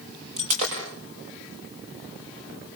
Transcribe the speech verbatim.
(no speech)